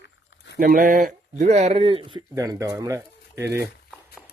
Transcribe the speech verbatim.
നമ്മളെ ഇത് വേറൊരു ഇതാണ് കേട്ടോ, നമ്മളെ ഏത്